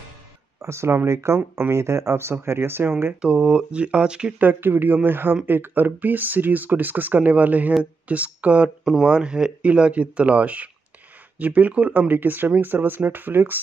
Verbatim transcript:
अस्सलाम वालेकुम, उम्मीद है आप सब खैरियत से होंगे। तो जी आज की टेक की वीडियो में हम एक अरबी सीरीज़ को डिस्कस करने वाले हैं जिसका उन्वान है इला की तलाश। जी बिल्कुल, अमरीकी स्ट्रीमिंग सर्विस नेटफ्लिक्स